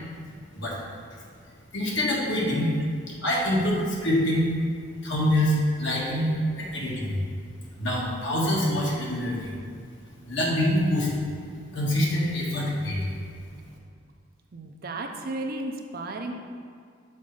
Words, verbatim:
But instead of quitting, I improved scripting, thumbnails, lighting, and editing. Now thousands watch regularly. Luck didn't push, consistent effort did. That's really inspiring.